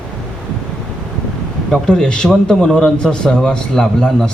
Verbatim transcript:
doctor Yashwant मनोहरांचा सहवास लाभला नसता